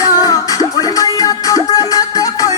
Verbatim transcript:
(no speech)